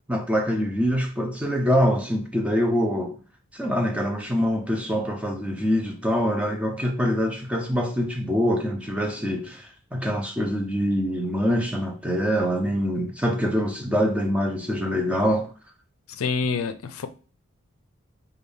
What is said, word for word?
na placa de vídeo, acho que pode ser legal, assim, porque daí eu vou, sei lá, né, cara, eu vou chamar um pessoal para fazer vídeo e tal, era legal que a qualidade ficasse bastante boa, que não tivesse aquelas coisas de mancha na tela, nem, sabe, que a velocidade da imagem seja legal. Sim,